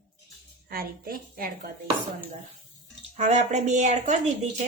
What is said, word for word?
આ રીતે એડ કરી દઈશું અંદર. હવે આપણે બે એડ કરી દીધી છે